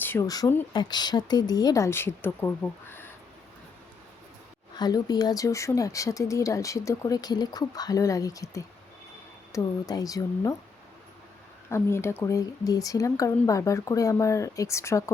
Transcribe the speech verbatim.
রসুন একসাথে দিয়ে ডাল সিদ্ধ করব। আলু পেঁয়াজ রসুন একসাথে দিয়ে ডাল সিদ্ধ করে খেলে খুব ভালো লাগে খেতে, তো তাই জন্য আমি এটা করে দিয়েছিলাম, কারণ বারবার করে আমার এক্সট্রা